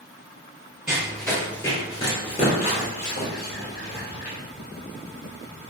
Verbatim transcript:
(no speech)